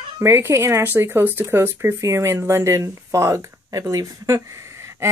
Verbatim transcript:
Mary Kate and Ashley Coast to Coast Perfume in London Fog, I believe.